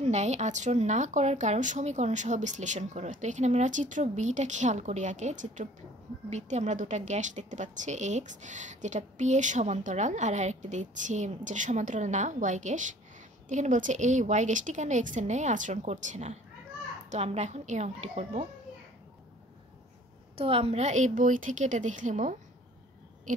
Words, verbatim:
ন্যায় আচরণ না করার কারণ সমীকরণ সহ বিশ্লেষণ করো। তো এখানে আমরা চিত্র বিটা খেয়াল করি আগে। চিত্র বিতে আমরা দুটো গ্যাস দেখতে পাচ্ছি, এক্স যেটা পি এর সমান্তরাল, আর আরেকটি দিচ্ছি যেটা সমান্তরাল না, ওয়াই গ্যাস। এখানে বলছে এই ওয়াই গ্যাসটি কেন এক্স এর ন্যায় আচরণ করছে না। তো আমরা এখন এই অঙ্কটি করব। তো আমরা এই বই থেকে এটা দেখলেও